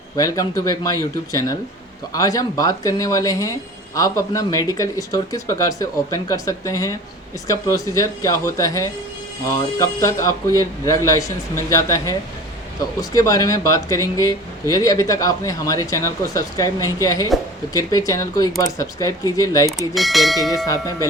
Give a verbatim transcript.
Welcome to back my YouTube channel. तो आज हम बात करने वाले हैं आप अपना मेडिकल स्टोर किस प्रकार से ओपन कर सकते हैं, इसका प्रोसीजर क्या होता है और कब तक आपको ये ड्रग लाइसेंस मिल जाता है, तो उसके बारे में बात करेंगे। तो यदि अभी तक आपने हमारे चैनल को सब्सक्राइब नहीं किया है तो कृपया चैनल को एक बार सब्सक्राइब कीजिए, लाइक कीजिए, शेयर कीजिए, साथ में बेल